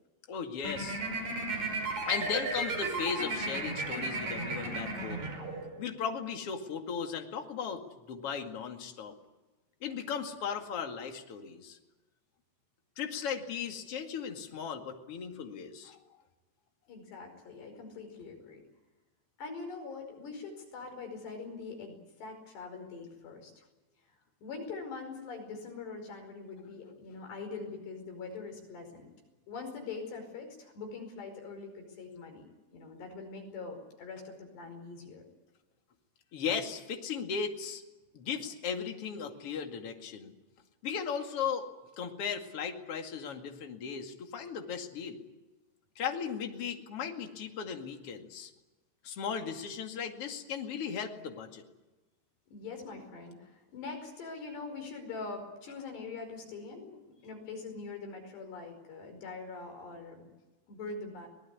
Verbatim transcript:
Oh, yes. And then comes the phase of sharing stories with everyone back home. We'll probably show photos and talk about Dubai non-stop. It becomes part of our life stories. Trips like these change you in small but meaningful ways. Exactly, I completely agree. And you know what? We should start by deciding the exact travel date first. Winter months like December or January would be, you know, ideal because the weather is pleasant. Once the dates are fixed, booking flights early could save money. You know, that will make the rest of the planning easier. Yes, fixing dates gives everything a clear direction. We can also compare flight prices on different days to find the best deal. Traveling midweek might be cheaper than weekends. Small decisions like this can really help the budget. Yes, my friend. Next, uh, you know, we should uh, choose an area to stay in. You know, places near the metro like uh, Daira or Burdaba.